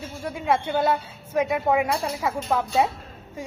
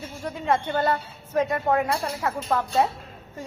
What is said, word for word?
পুজোর দিন রাত্রেবেলা সোয়েটার পরে না, তাহলে ঠাকুর পাপ দেয়।